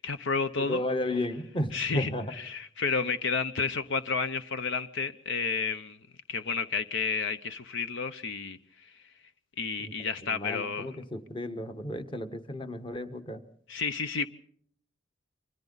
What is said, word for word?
que apruebo Que todo, todo vaya bien. sí, pero me quedan tres o cuatro años por delante, eh, que bueno, que hay que, hay que sufrirlos y, y, y ya está, Normal, ¿cómo pero que sufrirlos? Aprovecha lo que esa es la mejor época. sí, sí, sí,